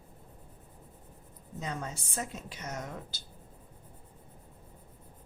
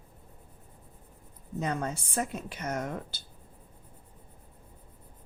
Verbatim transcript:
Now my second coat,